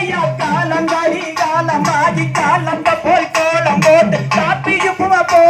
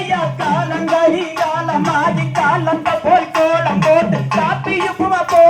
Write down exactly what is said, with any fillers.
காலங்காலி காலம் ஆகி காலங்க போய் கோலம் போட்டு காப்பி